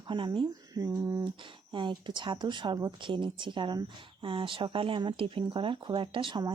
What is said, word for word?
এখন আমি একটু ছাতুর শরবত খেয়ে নিচ্ছি, কারণ সকালে আমার টিফিন করার খুব একটা সময়